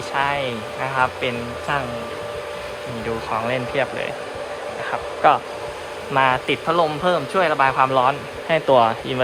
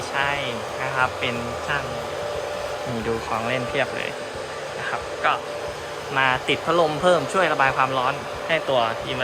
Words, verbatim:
ใช่นะครับเป็นช่างดูของเล่นเพียบเลยนะครับก็มาติดพัดลมเพิ่มช่วยระบายความร้อนให้ตัว